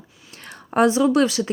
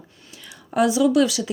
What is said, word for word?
Зробивши